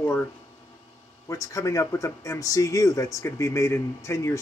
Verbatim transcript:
or what's coming up with the M C U that's going to be made in ten years